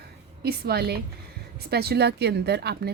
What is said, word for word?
इस वाले स्पैचुला के अंदर आपने